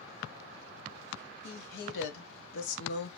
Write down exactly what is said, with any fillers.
He hated this lone